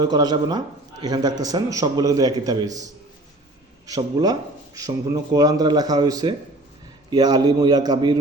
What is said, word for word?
করা যাবে না। এখানে দেখতেছেন সবগুলো কিন্তু একই তাবিজ, সবগুলা সম্পূর্ণ কোরআন দ্বারা লেখা হয়েছে। ইয়া আলিম ইয়া কাবির